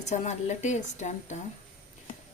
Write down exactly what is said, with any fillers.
നല്ല ടേസ്റ്റാണ് കേട്ടോ.